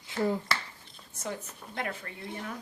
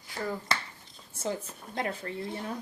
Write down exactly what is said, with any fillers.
True. So it's better for you, you know?